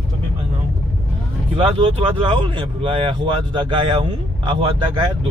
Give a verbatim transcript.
Não tomei mais não. Ah, que lá do outro lado lá eu lembro. Lá é a Rua da Gaia um, a Rua da Gaia dois.